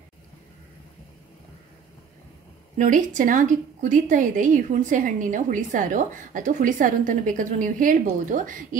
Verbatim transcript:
ನೋಡಿ ಚೆನ್ನಾಗಿ ಕುದೀತಾ ಇದೆ ಈ ಹುಣಸೆ ಹಣ್ಣಿನ ಹುಳಿಸಾರು, ಅಥವಾ ಹುಳಿಸಾರು ಅಂತಾನು ಬೇಕಾದ್ರೂ ನೀವು ಹೇಳ್ಬಹುದು.